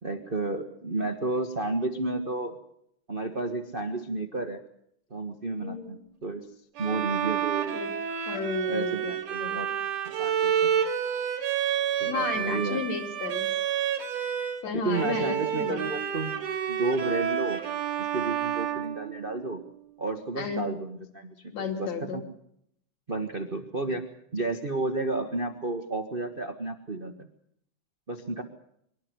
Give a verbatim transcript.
Like मैं तो sandwich में तो हमारे पास एक सैंडविच मेकर है, तो हम उसी में बनाते हैं, हम्म। तो it's more easier to like ऐसे बनाने के लिए बहुत आसान पड़ता है। हाँ, तो इट वही है। Actually makes sense. पर लेकिन हाँ, मैं मैं सैंडविच मेकर में बस तुम दो ब्रेड लो, उसके बीच में दो फिलिंग डालने डाल दो, और उसको बस डाल एंड दो अंदर सैंडविच मेकर में, बंद बस कर दो। खत्म। बंद कर दो, हो गया। जैसे ही वो हो जाएगा अपने आप को ऑफ हो जाता है, अपने आप खुल जाता है, बस निकाल।